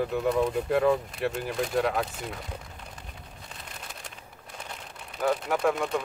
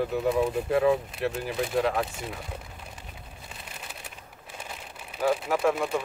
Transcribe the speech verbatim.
dodawał dopiero, kiedy nie będzie reakcji na to. Na, na pewno to